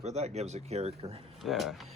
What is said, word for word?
For that gives a character. Yeah.